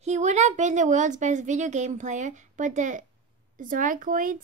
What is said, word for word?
He would have been the world's best video game player, but the Zoroarkoids